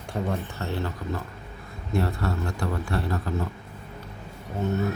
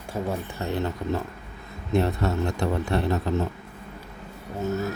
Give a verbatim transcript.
รัฐบาลไทยเนาะครับเนาะแนวทางรัฐบาลไทยเนาะครับเนาะของ